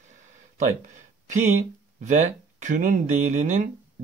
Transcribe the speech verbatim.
Tayyip. Pi ve Q'nun değerinin